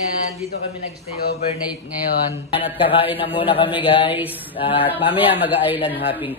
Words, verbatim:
Ayan, dito kami nag-stay overnight ngayon. At kakain na muna kami guys. At mamaya mag-island hopping